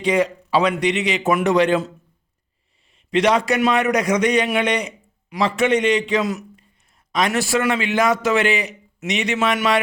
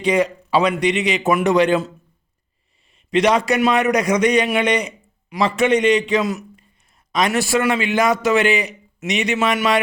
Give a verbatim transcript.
ക്ക് അവൻ തിരികെ കൊണ്ടുവരും. പിതാക്കന്മാരുടെ ഹൃദയങ്ങളെ മക്കളിലേക്കും അനുസരണമില്ലാത്തവരെ നീതിമാന്മാർ